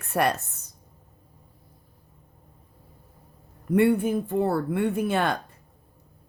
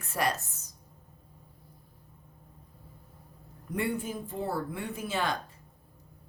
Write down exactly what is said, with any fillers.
success. Moving forward, moving up.